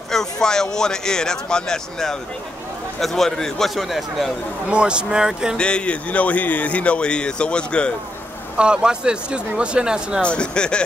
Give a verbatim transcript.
Earth, fire, water, air. That's my nationality. That's what it is. What's your nationality? Moorish American. There he is. You know what he is. He know what he is. So what's good? Uh, watch this. Excuse me. What's your nationality?